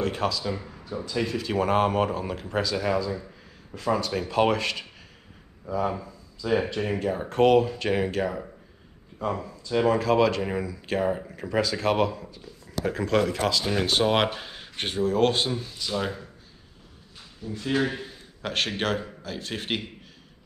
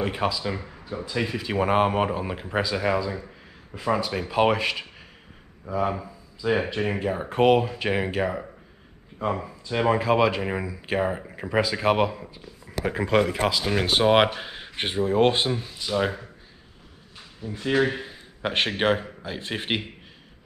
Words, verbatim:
custom. It's got the T fifty-one R mod on the compressor housing. The front's been polished. Um, so yeah, genuine Garrett core, genuine Garrett um, turbine cover, genuine Garrett compressor cover, but completely custom inside, which is really awesome. So in theory, that should go eight fifty.